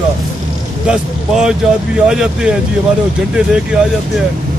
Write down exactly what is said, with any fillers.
दस पाँच आदमी आ जाते हैं जी, हमारे झंडे लेके आ जाते हैं।